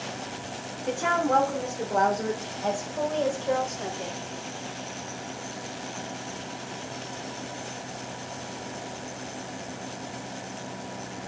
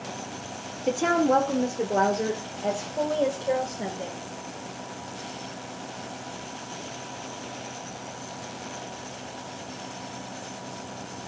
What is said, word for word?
The town welcomed Mister Blauser as fully as Carol Snow did.